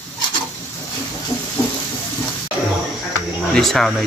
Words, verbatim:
Đi xào này